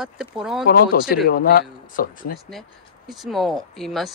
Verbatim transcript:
ってポロンと落ちるような、そうですね。いつも言います